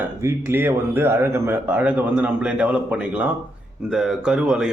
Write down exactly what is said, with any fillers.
வீட்டிலேயே வந்து அழகை அழகை வந்து நம்மளே டெவலப் பண்ணிக்கலாம். இந்த கருவளையம்